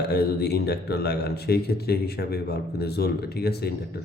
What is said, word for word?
যদি ইন্ডাক্টর লাগান সেই ক্ষেত্রে হিসাবে বাল্ব কিন্তু জ্বলবে, ঠিক আছে। ইন্ডাক্টর